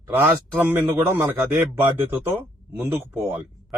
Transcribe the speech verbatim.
రాష్ట్రం మీద కూడా మనకు అదే బాధ్యతతో ముందుకు పోవాలి.